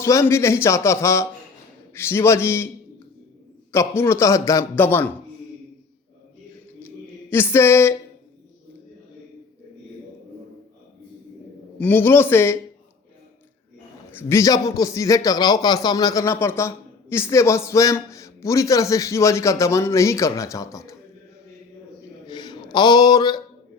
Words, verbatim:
स्वयं भी नहीं चाहता था शिवाजी का पूर्णतः दमन। इससे मुगलों से बीजापुर को सीधे टकराव का सामना करना पड़ता, इसलिए वह स्वयं पूरी तरह से शिवाजी का दमन नहीं करना चाहता था। और